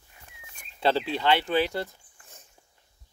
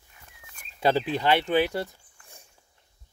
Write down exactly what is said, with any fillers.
Gotta be hydrated.